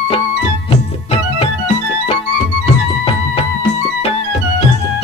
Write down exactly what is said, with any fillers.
(no speech)